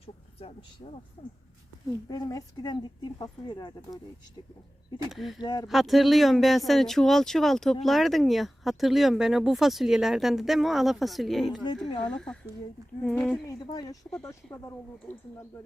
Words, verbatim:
Çok güzelmiş ya, baksana. Hı. Benim eskiden diktiğim fasulyelerde böyle işte gülüm. Bir de güzler. Hatırlıyorum ben seni çuval çuval toplardın ya. Hatırlıyorum ben o bu fasulyelerden de değil mi? O ala fasulyeydi. Düzledim ya, ala fasulyeydi. Düzledim miydi var ya, şu kadar şu kadar olurdu ucundan böyle.